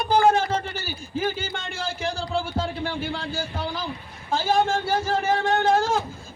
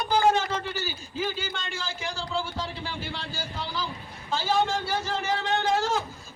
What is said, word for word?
ఈ డిమాండ్ గా కేంద్ర ప్రభుత్వానికి మేము డిమాండ్ చేస్తా ఉన్నాం. అయ్యా మేము చేసిన నేరమే లేదు,